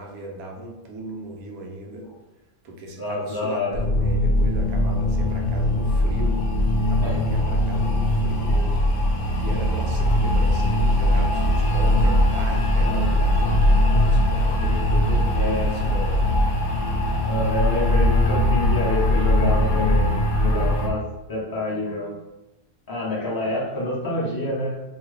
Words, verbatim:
ia dava um pulo no rio ainda, porque você estava suadão e depois acabava de ir para casa no frio, acabava de ir para casa no frio, e era a nossa lembrança de jogar futebol, tentar, eu lembrei muito aqui, aí eu jogava, jogava umas detalhes, ah, naquela época, nostalgia, né?